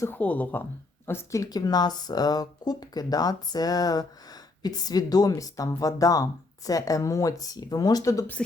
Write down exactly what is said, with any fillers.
психолога. Оскільки в нас кубки, да, це підсвідомість, там, вода, це емоції. Ви можете до психіатра